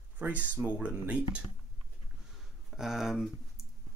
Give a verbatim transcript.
very small and neat. Um,